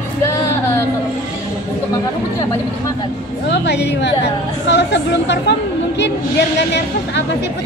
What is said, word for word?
Enggak, uh, kalau untuk makan rumput ya paling penting makan. Oh, Pak jadi makan. Ya. Kalau sebelum perform mungkin biar nggak nervous apa sih Put